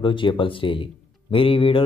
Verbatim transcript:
చేపల్స్ daily. మీరు ఈ video